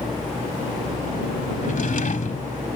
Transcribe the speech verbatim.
(no speech)